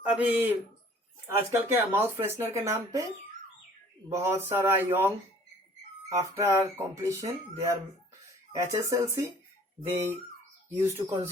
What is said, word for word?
अभी आजकल के माउथ फ्रेशनर के नाम पे बहुत सारा young after completion their H S L C they used to consume